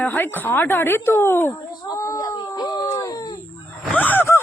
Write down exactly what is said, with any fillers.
high খাট আরে তো